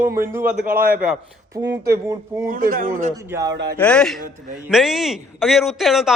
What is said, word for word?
ਉਹ ਮੈਨੂੰ ਵੱਧ ਕਾਲਾ ਹੋਇਆ ਪਿਆ ਫੋਨ ਤੇ ਫੋਨ ਫੋਨ ਤੇ ਫੋਨ ਤੂੰ ਜਾ ਉਡਾ ਜੀ ਉੱਥੇ ਬਈ ਨਹੀਂ ਅਗੇ ਉੱਤੇ ਆਣਾ